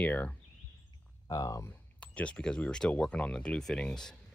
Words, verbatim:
here, um, just because we were still working on the glue fittings